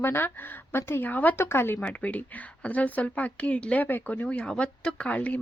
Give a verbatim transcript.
ಮನ ಮತ್ತು ಯಾವತ್ತೂ ಖಾಲಿ ಮಾಡಬೇಡಿ. ಅದರಲ್ಲಿ ಸ್ವಲ್ಪ ಅಕ್ಕಿ ಇಡಲೇಬೇಕು ನೀವು, ಯಾವತ್ತೂ ಖಾಲಿ